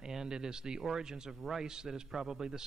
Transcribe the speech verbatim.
and it is the origins of rice that is probably the